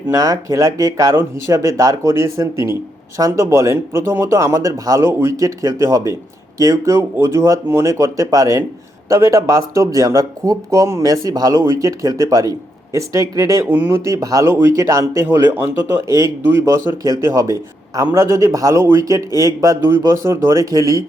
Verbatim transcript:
না খেলাকে কারণ হিসাবে দাঁড় করিয়েছেন তিনি। শান্ত বলেন, প্রথমত আমাদের ভালো উইকেট খেলতে হবে। কেউ কেউ অজুহাত মনে করতে পারেন, তবে এটা বাস্তব যে আমরা খুব কম ম্যাচই ভালো উইকেট খেলতে পারি। স্ট্রাইক রেটে উন্নতি ভালো উইকেট আনতে হলে অন্তত এক দুই বছর খেলতে হবে। আমরা যদি ভালো উইকেট এক বা দুই বছর ধরে খেলি